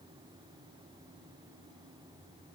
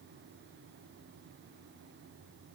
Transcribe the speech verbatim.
(no speech)